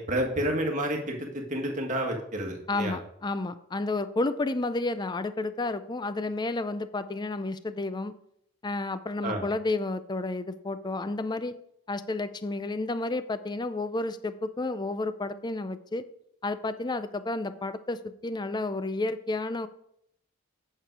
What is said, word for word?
பிர பிரமிடு மாரி திட்டு திண்டு திண்டா வைக்கிறது இல்லையா? ஆமா, ஆமா. அந்த ஒரு கொழுப்படி மாதிரியே தான் அடுக்கடுக்கா இருக்கும். அதில மேல வந்து பார்த்தீங்கன்னா, நம்ம இஷ்ட தெய்வம், அ அப்புறம் நம்ம ஆ. குலதெய்வத்தோட இது ஃபோட்டோ அந்த மாரி அஷ்டலட்சுமிகள் இந்த மாரி பார்த்தீங்கன்னா, ஒவ்வொரு ஸ்டெப்புக்கும் ஒவ்வொரு படத்தையும் நான் வச்சு, அது பார்த்தீங்கன்னா, அதுக்கப்புறம் அந்த படத்த சுத்தி நல்லா ஒரு இயற்கையான